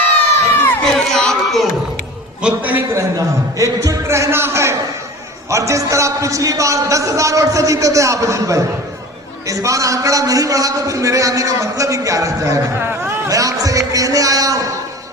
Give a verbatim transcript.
इसके लिए आपको मुत्तहिद रहना है, एकजुट रहना है। और जिस तरह पिछली बार दस हजार वोट से जीते थे आप अजीत भाई, इस बार आंकड़ा नहीं बढ़ा तो फिर मेरे आने का मतलब ही क्या रह जाएगा। मैं आपसे ये कहने आया हूं